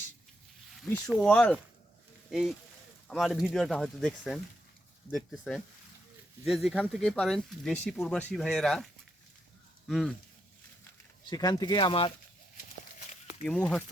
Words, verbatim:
বিশ্ব ওয়ার্ল্ড এই আমার ভিডিওটা হয়তো দেখছেন দেখতেছেন যে যেখান থেকে পারেন দেশি প্রবাসী ভাইয়েরা হুম সেখান থেকে আমার ইমো